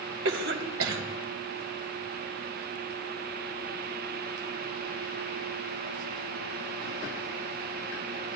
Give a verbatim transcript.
(no speech)